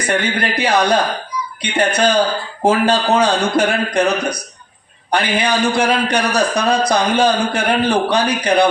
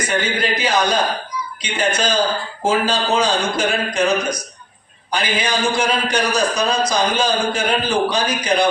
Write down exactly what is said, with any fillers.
Celebrity आला की त्याचं कोण ना कोण अनुकरण करत असत आणि हे अनुकरण करत असताना चांगलं अनुकरण लोकांनी करावं.